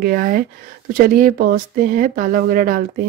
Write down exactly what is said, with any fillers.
गया है। तो चलिए पहुंचते हैं, ताला वगैरह डालते हैं।